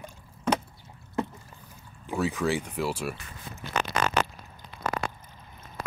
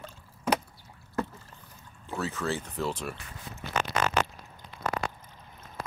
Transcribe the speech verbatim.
recreate the filter.